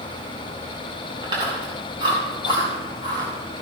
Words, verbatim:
(no speech)